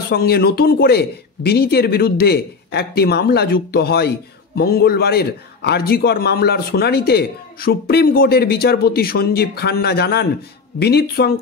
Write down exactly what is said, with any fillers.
সঙ্গে নতুন করে বিনীতের বিরুদ্ধে একটি মামলা যুক্ত হয়। মঙ্গলবারের আরজি কর মামলার শুনানিতে সুপ্রিম কোর্টের বিচারপতি সঞ্জীব খান্না জানান, বিনীত